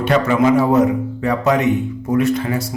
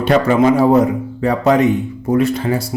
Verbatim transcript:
मोठ्या प्रमाणावर व्यापारी पोलीस ठाण्यास